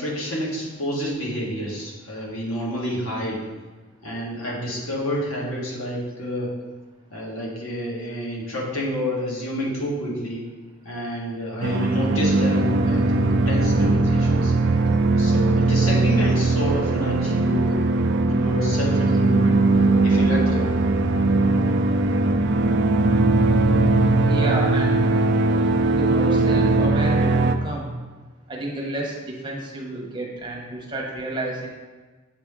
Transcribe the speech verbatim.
Friction exposes behaviors uh, we normally hide, and I've discovered habits like uh, uh, like uh, uh, interrupting or assuming too quickly, and uh, I only notice them uh, through tense conversations. So disagreements sort of nudge you towards self-improvement if you let them. Yeah, and the more self-aware you become, I think the less defensive you get, and you start realizing